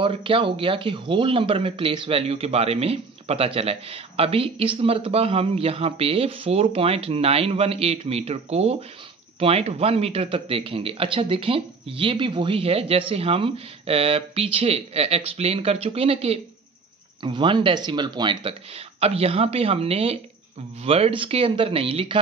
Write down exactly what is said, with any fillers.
और क्या हो गया कि होल नंबर में प्लेस वैल्यू के बारे में पता चला है। अभी इस मर्तबा हम यहाँ पे चार पॉइंट नौ एक आठ मीटर को पॉइंट वन मीटर तक देखेंगे। अच्छा देखें, ये भी वही है जैसे हम पीछे एक्सप्लेन कर चुके हैं ना कि वन डेसिमल पॉइंट तक। अब यहाँ पे हमने वर्ड्स के अंदर नहीं लिखा